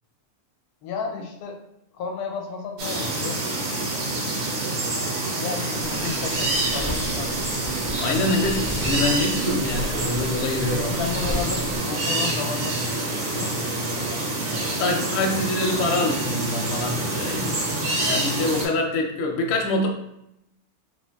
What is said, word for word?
Yani işte kornaya basmasan ne olurdu? Yani aynen öyle. Beni ben geçiyorum yani. Ben de herhalde okulun zamanında taksi taksicileri para alıyorsunuz falan. Yani bize o kadar tepki yok. Birkaç motor